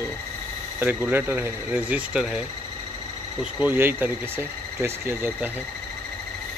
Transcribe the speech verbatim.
Regulator है, resistor है, उसको यही तरीके से टेस्ट किया जाता है।